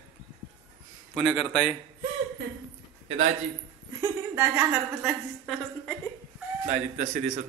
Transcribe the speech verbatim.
पुणे करताय हे दाजी दाजी अंधारात दाजी तसे दिसत